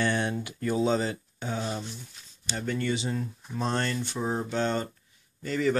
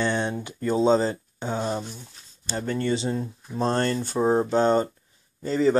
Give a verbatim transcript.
and you'll love it. Um, I've been using mine for about maybe about